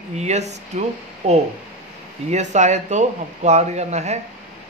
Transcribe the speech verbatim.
E S two O, E S आए तो हमको आगे करना है